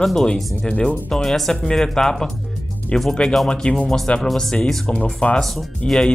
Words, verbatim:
dois, entendeu? Então essa é a primeira etapa. Eu vou pegar uma aqui e vou mostrar para vocês como eu faço, e aí